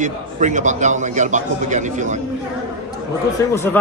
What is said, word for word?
You bring it back down and get it back up again if you like. Well, the good thing was about